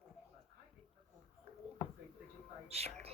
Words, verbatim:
Şimdi